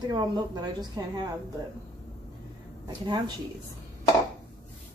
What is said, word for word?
Think about milk that I just can't have, but I can have cheese.